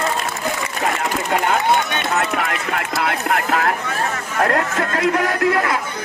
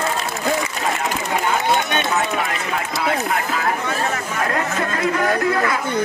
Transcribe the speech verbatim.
अरे चक्री बना दिया।